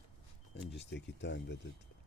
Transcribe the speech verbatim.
and just take your time with it.